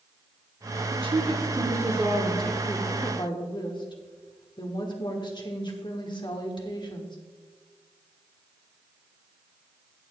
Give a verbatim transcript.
Achievements can be regarded to preoccupy the list. They once more exchange friendly salutations.